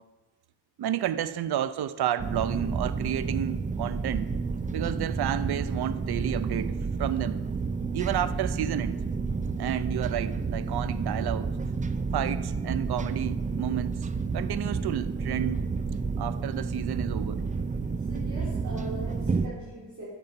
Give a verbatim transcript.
Many contestants also start blogging or creating content because their fan base wants daily update from them, even after season ends. And you are right, the iconic dialogues, fights, and comedy moments continues to trend after the season is over. So yes, uh, let's continue this